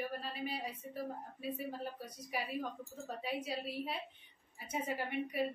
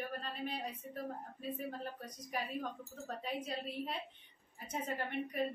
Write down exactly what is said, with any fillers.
Video बनाने में ऐसे तो अपने से मतलब कोशिश कर रही हूँ, आप लोग को तो पता ही चल रही है। अच्छा सा कमेंट कर